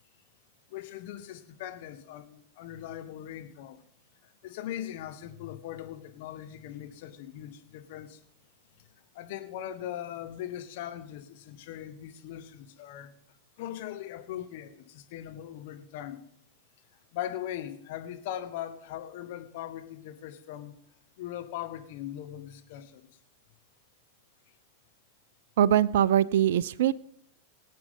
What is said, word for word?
which reduces dependence on unreliable rainfall. It's amazing how simple, affordable technology can make such a huge difference. I think one of the biggest challenges is ensuring these solutions are culturally appropriate and sustainable over time. By the way, have you thought about how urban poverty differs from rural poverty in global discussions? Urban poverty is real